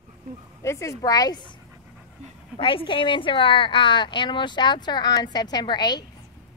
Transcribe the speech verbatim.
This is Bryce. Bryce came into our uh, animal shelter on September eighth.